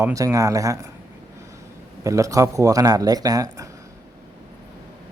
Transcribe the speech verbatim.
พร้อมใช้งานเลยฮะเป็นรถครอบครัวขนาดเล็กนะฮะ